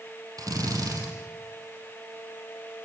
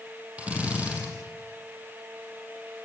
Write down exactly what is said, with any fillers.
(no speech)